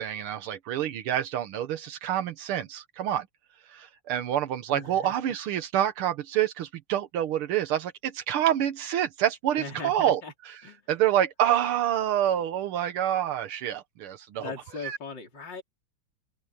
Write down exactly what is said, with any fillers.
thing, and I was like, "Really? You guys don't know this? It's common sense. Come on." And one of them's like, "Well, obviously it's not common sense because we don't know what it is." I was like, "It's common sense. That's what it's called." And they're like, "Oh, oh my gosh." Yeah. Yeah, so no. That's so funny, right?